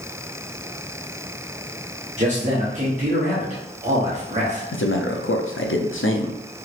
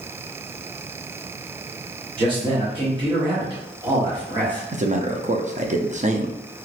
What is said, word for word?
Just then up came Peter Rabbit, all out of breath. As a matter of course, I did the same.